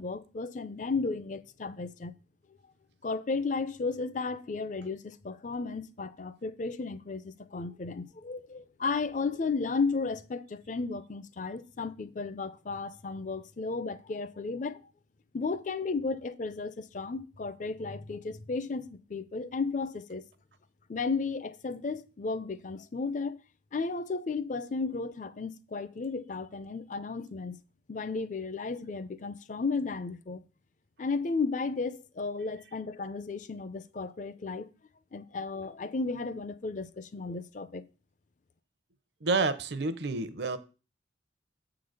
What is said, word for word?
work first and then doing it step by step. Corporate life shows us that fear reduces performance, but uh, preparation increases the confidence. I also learned to respect different working styles. Some people work fast, some work slow but carefully, but both can be good if results are strong. Corporate life teaches patience with people and processes. When we accept this, work becomes smoother, and I also feel personal growth happens quietly without an announcements. One day we realize we have become stronger than before. And I think by this, uh, let's end the conversation of this corporate life. And uh, I think we had a wonderful discussion on this topic. Yeah, absolutely. Well,